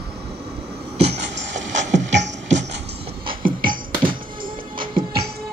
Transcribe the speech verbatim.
(no speech)